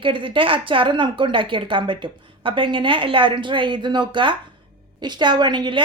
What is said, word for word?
എടുത്തിട്ട് അച്ചാർ നമുക്ക് ഉണ്ടാക്കിയെടുക്കാൻ പറ്റും. അപ്പോൾ ഇങ്ങനെ എല്ലാവരും ട്രൈ ചെയ്ത് നോക്കുക. ഇഷ്ടമാവുകയാണെങ്കിൽ